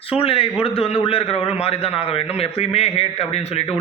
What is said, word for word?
சூழ்நிலையை பொறுத்து வந்து உள்ளே இருக்கிறவர்கள் மாறி தான் ஆக வேண்டும். எப்பயுமே ஹேட் அப்படின்னு சொல்லிட்டு